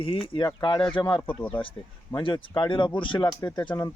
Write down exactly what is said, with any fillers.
ही या काड्याच्या मार्फत होत असते. म्हणजे काडीला बुरशी लागते, त्याच्यानंतर